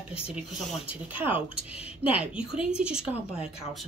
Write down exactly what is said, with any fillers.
purposely because I wanted a coat. Now, you could easily just go and buy a coat